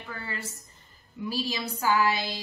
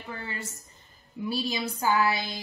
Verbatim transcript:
medium size.